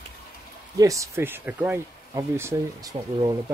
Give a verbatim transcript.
Yes, fish are great, obviously, it's what we're all about.